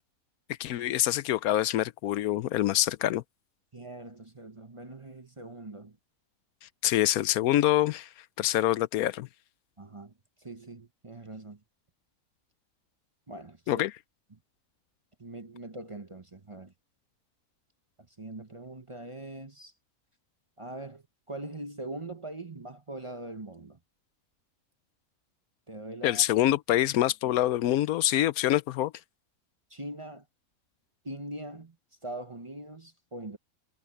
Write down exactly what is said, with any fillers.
Equi- estás equivocado, es Mercurio el más cercano. Cierto, cierto. Venus es el segundo. Sí, es el segundo, tercero es la Tierra. Ajá. Sí, sí, tienes razón. Bueno, Ok, me, me toca entonces. A ver, la siguiente pregunta es, a ver, ¿cuál es el segundo país más poblado del mundo? Te doy el la segundo país más poblado del mundo. Sí, opciones, por favor. China, India, Estados Unidos o Indonesia.